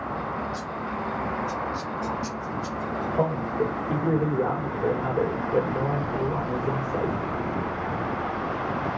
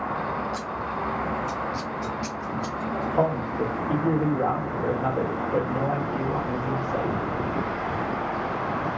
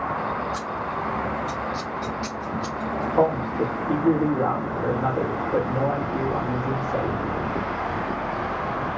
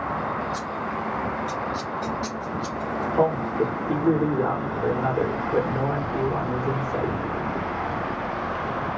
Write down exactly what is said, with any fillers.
Oh, if he really runs, then another, but no one, everyone was inside.